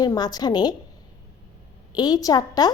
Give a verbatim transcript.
এর মাঝখানে এই চারটা